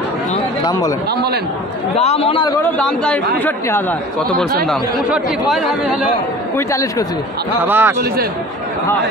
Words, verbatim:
দাম বলেন দাম বলেন দাম ওনার গরু দাম চাই পঁয়ষট্টি হাজার। কত বলছেন দাম? পঁয়ষট্টি কয় হাজার হলে পঁয়তাল্লিশ করছি।